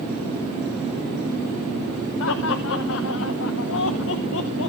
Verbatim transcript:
(no speech)